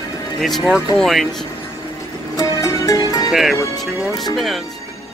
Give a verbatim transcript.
Need some more coins. Okay, we're two more spins.